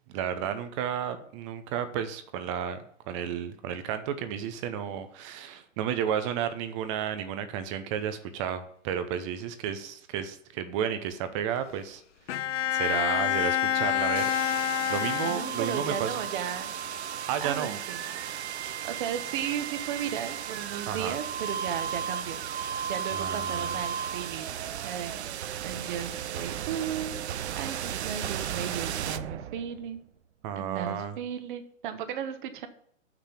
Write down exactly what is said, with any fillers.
La verdad nunca, nunca, pues con la, con el, con el canto que me hiciste no, no me llegó a sonar ninguna, ninguna canción que haya escuchado. Pero pues si dices que es, que es, que es buena y que está pegada, pues será, será escucharla. A ver, lo mismo, lo Pero mismo me ya no, pasó. ya. Ah, ya Ah, bueno, no. sí. O sea, sí, sí fue viral por unos Ajá. días, pero ya, ya cambió. Ya luego pasaron al Ah, remix, la de I just say, ooh, I just like the way you got me feeling, and I was ajá. feeling. Tampoco las escuchan.